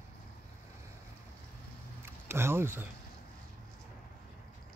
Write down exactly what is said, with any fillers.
What the hell is that?